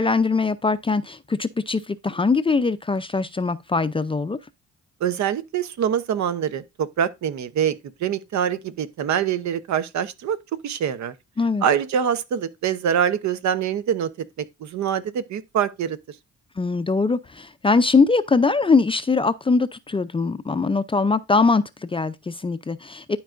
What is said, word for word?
Değerlendirme yaparken küçük bir çiftlikte hangi verileri karşılaştırmak faydalı olur? Özellikle sulama zamanları, toprak nemi ve gübre miktarı gibi temel verileri karşılaştırmak çok işe yarar. Evet. Ayrıca hastalık ve zararlı gözlemlerini de not etmek uzun vadede büyük fark yaratır. Hımm, doğru. Yani, şimdiye kadar, hani, işleri aklımda tutuyordum ama not almak daha mantıklı geldi kesinlikle. E,